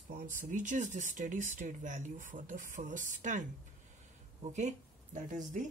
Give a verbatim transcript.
response reaches the steady state value for the first time. Okay, that is the